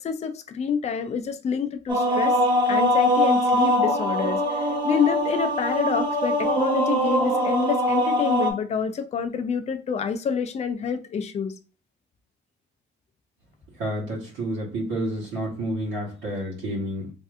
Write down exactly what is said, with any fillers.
Excessive screen time is just linked to stress, anxiety, and sleep disorders. We live in a paradox where technology gave us endless entertainment but also contributed to isolation and health issues. Yeah, that's true. The people is not moving after gaming.